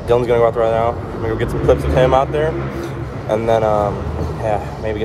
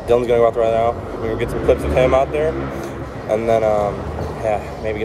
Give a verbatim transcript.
Dylan's gonna go out there right now. I'm gonna go get some clips of him out there, and then um, yeah, maybe get